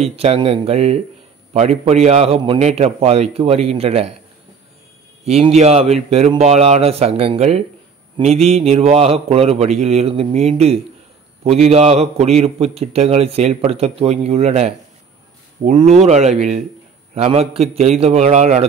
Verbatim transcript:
இச்சங்கங்கள் படிப்படியாக முன்னேற்ற பாதைக்கு வருகின்றன. இந்தியாவில் பெரும்பாலான சங்கங்கள் நிதி நிர்வாக குளறுபடியில் இருந்து மீண்டு புதிதாக குடியிருப்பு திட்டங்களை செயல்படுத்த துவங்கியுள்ளன. உள்ளூர் அளவில் நமக்கு தெரிந்தவர்களால் நடத்த